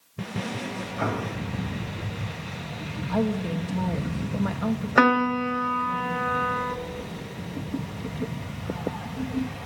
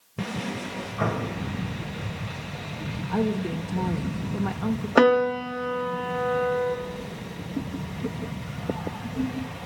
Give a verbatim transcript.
I was getting tired, but my uncle